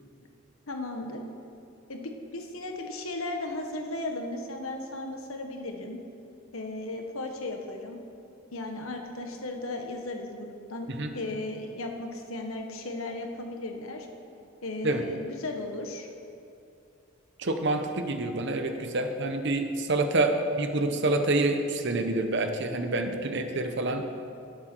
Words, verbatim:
Tamamdır. E, bi- biz yine de bir şeyler de hazırlayalım. Mesela ben sarma sarabilirim. E, poğaça yaparım. Yani arkadaşları da yazarız Hı gruptan. hı. E, yapmak isteyenler bir şeyler yapabilirler. E, Evet. Güzel olur. Çok mantıklı geliyor bana. Evet, güzel. Hani bir salata, bir grup salatayı üstlenebilir belki. Hani ben bütün etleri falan